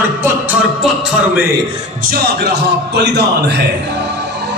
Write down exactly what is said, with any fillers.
पत्थर पत्थर में जाग रहा बलिदान है।